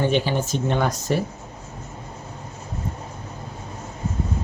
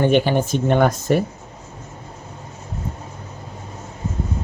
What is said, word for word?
যেখানে সিগন্যাল আসছে